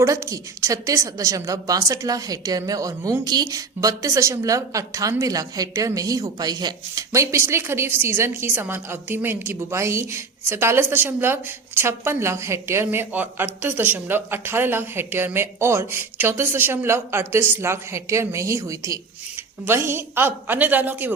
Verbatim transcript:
उड़द की छत्तीस दशमलव बासठ लाख हेक्टेयर में और मूंग की बत्तीस दशमलव अट्ठानवे लाख हेक्टेयर में ही हो पाई है। वहीं पिछले खरीफ सीजन की समान अवधि में इनकी बुवाई सैतालीस दशमलव छप्पन लाख हेक्टेयर में और अड़तीस दशमलव अठारह लाख हेक्टेयर में और चौंतीस दशमलव अड़तीस लाख हेक्टेयर में ही हुई थी। वहीं अब अन्य दालों की